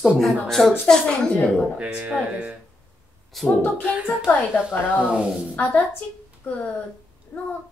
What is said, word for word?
しかもめっちゃ近いのよ。近いです。本当県境だから、足立区の